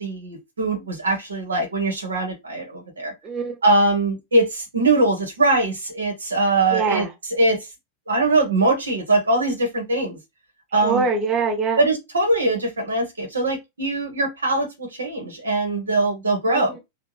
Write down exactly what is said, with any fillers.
the food was actually like when you're surrounded by it over there. Mm. Um, it's noodles, it's rice, it's, uh, Yeah. it's it's I don't know, mochi, it's like all these different things. Um, Sure, yeah, but yeah. it's totally a different landscape. So, like, you your palates will change and they'll they'll Mhm. grow.